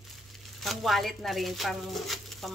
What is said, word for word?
pang wallet na rin, pang